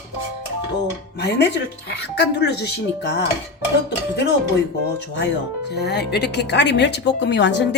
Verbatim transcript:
또 마요네즈를 약간 눌러주시니까 더욱더 부드러워 보이고 좋아요. 자, 이렇게 까리 멸치볶음이 완성됐